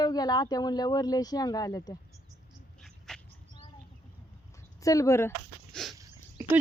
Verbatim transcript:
गेला आत्या म्हणल्या वरले शेंगा आल्या त्या. चल बरं